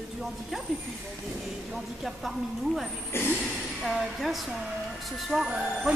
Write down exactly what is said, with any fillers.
du handicap et puis des, du handicap parmi nous, avec nous, euh, bien sont ce soir euh,